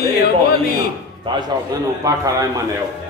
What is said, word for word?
Ei, Bolinha, tá jogando pra caralho, Manel.